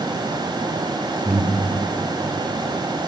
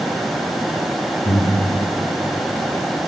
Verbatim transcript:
(no speech)